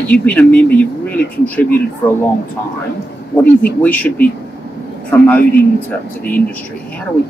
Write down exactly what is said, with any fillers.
You've been a member, you've really contributed for a long time. What do you think we should be promoting to, to the industry? How do we